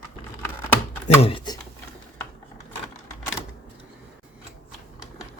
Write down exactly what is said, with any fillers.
Evet.